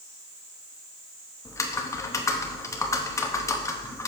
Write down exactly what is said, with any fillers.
(no speech)